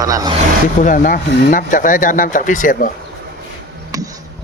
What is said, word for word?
เท่านั้นสิบคูณเท่านั้นเนาะนับจากอาจารย์นับจากพิเศษบ่